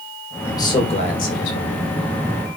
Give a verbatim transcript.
I'm so glad, Sage.